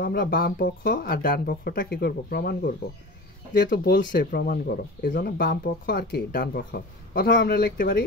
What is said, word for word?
আমরা বাম পক্ষ আর ডান পক্ষটা কি করব প্রমাণ করব যেহেতু বলছে প্রমাণ করো এইজন্য বাম পক্ষ আর কি ডান পক্ষ অথবা আমরা লিখতে পারি